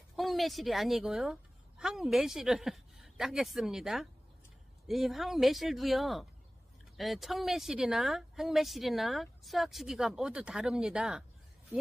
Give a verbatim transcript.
홍매실이 아니고요. 황매실을 따겠습니다. 이 황매실도요. 청매실이나 황매실이나 수확 시기가 모두 다릅니다.